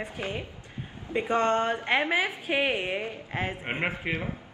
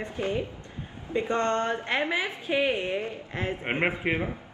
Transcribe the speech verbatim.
M F K because M F K as M F K lah.